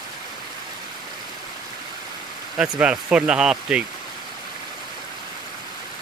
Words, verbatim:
That's about a foot and a half deep.